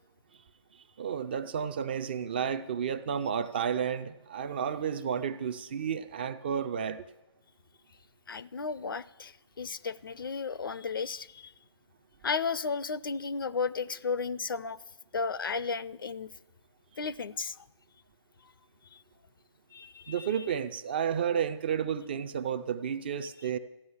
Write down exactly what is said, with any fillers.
Oh, that sounds amazing. Like Vietnam or Thailand, I've always wanted to see Angkor Wat. I know what is definitely on the list. I was also thinking about exploring some of the island in Philippines. The Philippines, I heard incredible things about the beaches there.